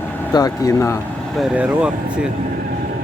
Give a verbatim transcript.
так і на переробці.